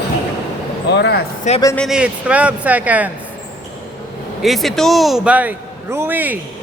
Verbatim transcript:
Oras, seven minutes, twelve seconds. Easy two by Rui.